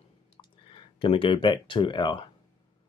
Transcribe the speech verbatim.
Going to go back to our